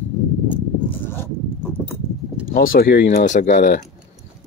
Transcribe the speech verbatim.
Also here, you notice I've got a